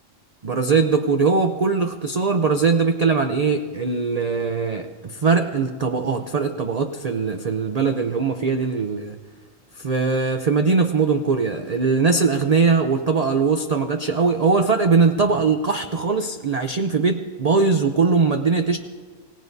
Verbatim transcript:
بارازيت ده كوري. هو بكل اختصار بارازيت ده بيتكلم عن ايه؟ ال- فرق الطبقات، فرق الطبقات في ال- في البلد اللي هم فيها دي، ال- في في مدينة في مدن كوريا. الناس الأغنياء والطبقة الوسطى ما جاتش قوي. هو الفرق بين الطبقة القحط خالص اللي عايشين في بيت بايظ وكله ما الدنيا تشت